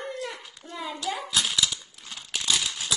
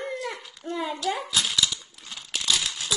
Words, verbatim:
Nerede?